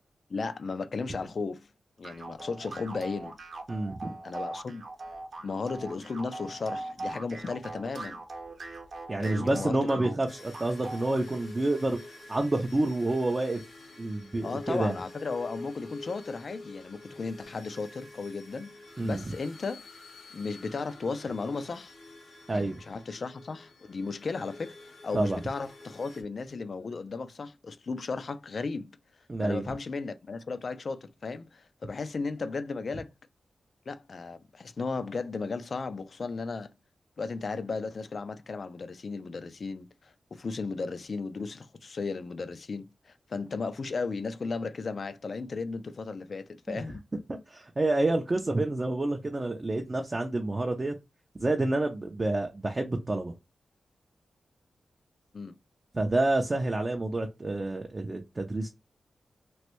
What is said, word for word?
لا، ما بتكلمش على الخوف، يعني ما اقصدش الخوف بعينه. امم. انا بقصد مهارة الاسلوب نفسه والشرح، دي حاجة مختلفة تماما. يعني مش يعني بس ان هو مهارة ما ال... بيخافش، انت قصدك ان هو يكون بيقدر عنده حضور وهو واقف اه بي- كده طبعا، يعني. على فكرة هو أو ممكن يكون شاطر عادي، يعني ممكن تكون انت حد شاطر قوي جدا، بس امم. انت مش بتعرف توصل المعلومة صح، يعني ايوه. مش عارف تشرحها صح، ودي مشكلة على فكرة. او مش طبعا. بتعرف تخاطب الناس اللي موجودة قدامك صح، اسلوب شرحك غريب، فانا ما ايوه. بفهمش منك، ما الناس كلها بتقول عليك شاطر، فاهم؟ فبحس ان انت بجد مجالك، لا آه، بحس ان هو بجد مجال صعب، وخصوصا ان انا دلوقتي انت عارف بقى، دلوقتي الناس كلها عماله تتكلم على المدرسين المدرسين وفلوس المدرسين والدروس الخصوصيه للمدرسين، فانت مقفوش قوي، الناس كلها مركزه معاك، طالعين ترند انتوا الفتره اللي فاتت، فاهم؟ هي هي القصه فين؟ زي ما بقول لك كده، انا لقيت نفسي عندي المهاره ديت، زائد ان انا ب... ب... بحب الطلبه. امم. فده سهل عليا موضوع الت- آه، التدريس